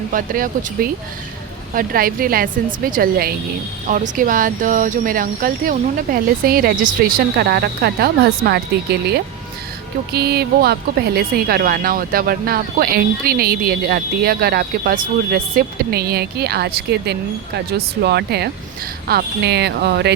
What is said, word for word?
पत्र या कुछ भी, ड्राइवरी लाइसेंस भी चल जाएगी। और उसके बाद जो मेरे अंकल थे उन्होंने पहले से ही रजिस्ट्रेशन करा रखा था भस्म आरती के लिए, क्योंकि वो आपको पहले से ही करवाना होता है, वरना आपको एंट्री नहीं दी जाती है अगर आपके पास वो रिसिप्ट नहीं है कि आज के दिन का जो स्लॉट है आपने